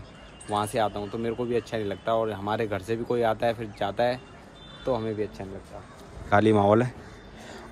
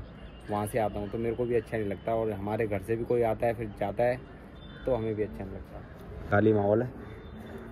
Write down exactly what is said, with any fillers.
वहाँ से आता हूँ तो मेरे को भी अच्छा नहीं लगता, और हमारे घर से भी कोई आता है फिर जाता है तो हमें भी अच्छा नहीं लगता। खाली माहौल है